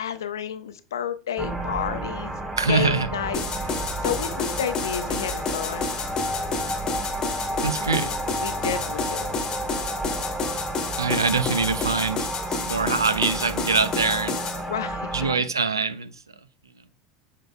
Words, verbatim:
gatherings, birthday parties, date nights. So we, we stay busy having fun. That's great. We definitely do. I, I definitely need to find more hobbies I can get out there and Right. enjoy time and stuff. You know.